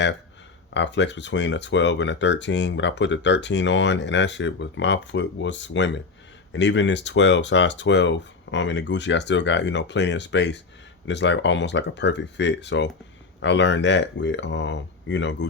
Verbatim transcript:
I flexed between a twelve and a thirteen, but I put the thirteen on, and that shit was, my foot was swimming. And even this twelve, size twelve, um, in the Gucci, I still got, you know, plenty of space. And it's like almost like a perfect fit. So I learned that with, um, you know, Gucci.